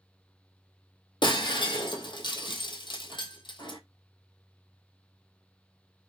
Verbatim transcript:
(no speech)